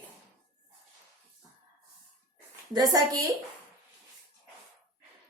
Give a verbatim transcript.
जसा की